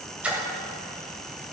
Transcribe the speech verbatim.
(no speech)